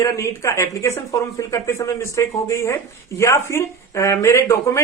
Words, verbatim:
मेरा नीट का application form fill करते समय मिस्टेक हो गई है या फिर आ, मेरे डॉक्यूमेंट